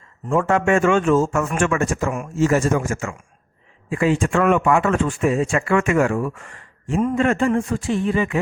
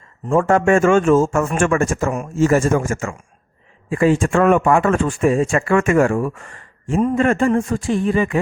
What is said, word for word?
నూట డెబ్బై ఐదు రోజులు ప్రదర్శించబడ్డ చిత్రం ఈ గజదొంగ చిత్రం. ఇక ఈ చిత్రంలో పాటలు చూస్తే చక్రవర్తి గారు ఇంద్రధనుసు చీరక